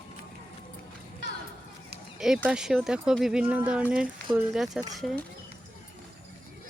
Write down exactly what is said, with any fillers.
এই পাশেও দেখো বিভিন্ন ধরনের ফুল গাছ আছে।